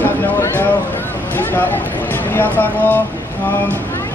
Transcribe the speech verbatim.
Got nowhere to go. Just got in the outside wall. Um,